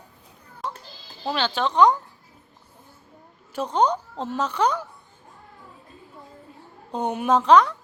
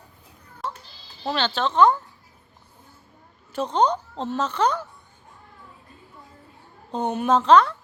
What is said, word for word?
봄이나 저거? 저거? 엄마가? 어, 엄마가?